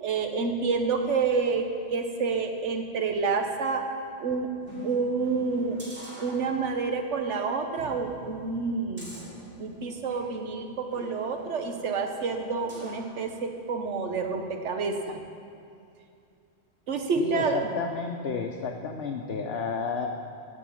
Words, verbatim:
Eh, entiendo que, que se entrelaza un, un- una madera con la otra, un, un piso vinílico con lo otro y se va haciendo una especie como de rompecabezas. ¿Tú hiciste Sí, algo? exactamente, exactamente. Ah,